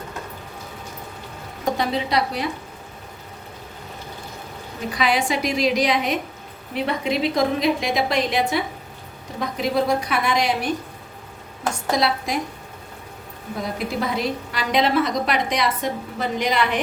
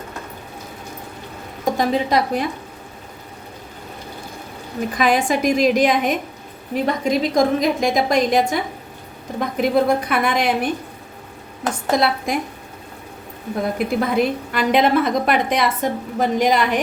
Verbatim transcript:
कोथिंबीर टाकूया आणि खायासाठी रेडी आहे. मी भाकरी बी करून घेतल्या त्या पहिल्याचं, तर भाकरी बरोबर खाणार आहे आम्ही. मस्त लागते बघा, किती भारी. अंड्याला महाग पडते असं बनलेलं आहे.